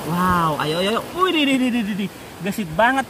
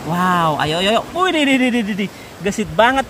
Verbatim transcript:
Wow, ayo ayo ayo. Wih, di di di di di. Gesit banget